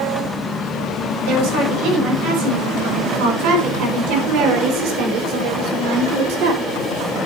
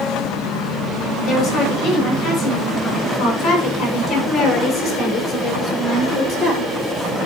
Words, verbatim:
There was hardly anyone passing at the time. All traffic had been temporarily suspended so there was no one to expect.